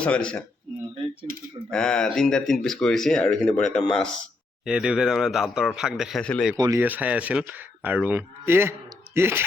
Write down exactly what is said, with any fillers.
চাবাৰিছা তিন তাত তিন পিচ কৰিছে আৰু এইখিনি বঢ়িয়াকৈ মাছ এই দেউতাই তাৰমানে দাঁতৰ ফাক দেখাইছিলে কলিয়ে চাই আছিল আৰু এ